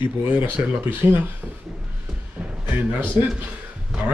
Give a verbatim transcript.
y poder hacer la piscina. And that's it.